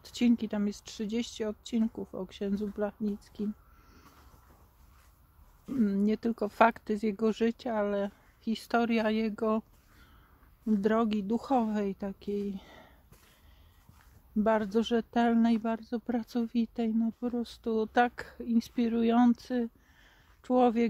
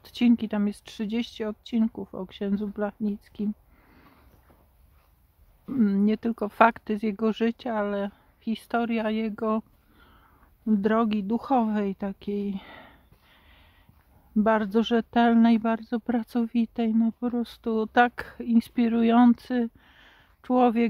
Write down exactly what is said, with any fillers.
odcinki, tam jest trzydzieści odcinków o księdzu Blachnickim. Nie tylko fakty z jego życia, ale historia jego drogi duchowej, takiej bardzo rzetelnej, bardzo pracowitej, no po prostu tak inspirujący człowiek.